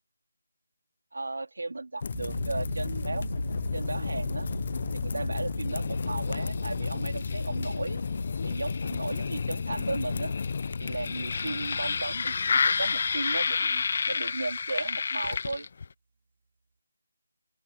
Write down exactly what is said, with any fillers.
Ờ, theo mình đọc được, ờ, trên báo trên báo Hàn á, thì người ta bảo là phim đó không màu quá, tại vì ông ấy đánh ông nổi, giống như nổi như Trấn Thành bên mình á, làm nhiều phim bom tấn thì chỉ có một phim nó bị nó bị nhàm chán một màu thôi.